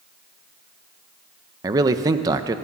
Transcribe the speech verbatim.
I really think, Doctor,